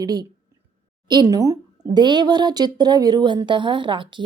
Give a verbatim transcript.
ಇಡಿ. ಇನ್ನು ದೇವರ ಚಿತ್ರವಿರುವಂತಹ ರಾಖಿ